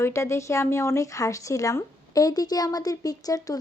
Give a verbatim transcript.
ওইটা দেখে আমি অনেক হাসছিলাম। এইদিকে আমাদের পিকচার তুল